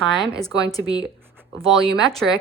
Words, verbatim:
time is going to be volumetric